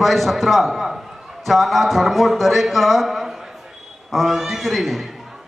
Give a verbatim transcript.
भाई सत्रह चाना थर्मोस दरेक दीकरी ने